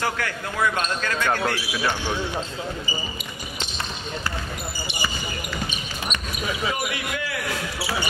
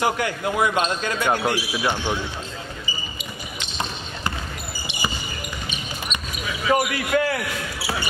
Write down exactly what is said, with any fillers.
It's okay. Don't worry about it. Let's get it back in lead. Good job, Cozy. Go defense.